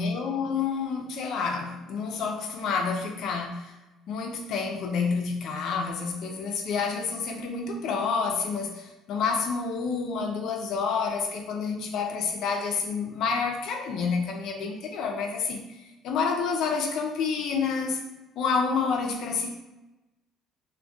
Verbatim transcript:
Eu não, sei lá, não sou acostumada a ficar muito tempo dentro de carro, essas coisas. As viagens são sempre muito próximas, no máximo uma, duas horas, que é quando a gente vai para cidade assim, maior que a minha, né? Que a minha é bem interior, mas assim, eu moro a duas horas de Campinas, uma, uma hora de Piracicaba.